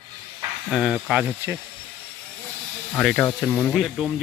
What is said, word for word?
কাজ হচ্ছে। আর এটা হচ্ছে মন্দির। ডোম